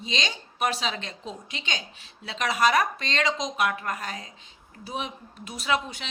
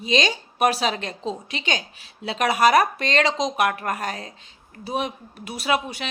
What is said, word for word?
ये उपसर्ग है को, ठीक है। लकड़हारा पेड़ को काट रहा है। दो दूसरा पूछा